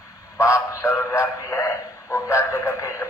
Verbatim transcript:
बाप सर्वव्यापी है, वो क्या लेकर के